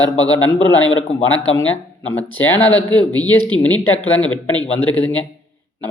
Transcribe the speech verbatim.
சார்பாக நண்பர்கள் அனைவருக்கும் வணக்கம்ங்க. நம்ம சேனலுக்கு விஎஸ்டி மினி டிராக்டர் தாங்க விற்பனைக்கு வந்திருக்குதுங்க. நம்ம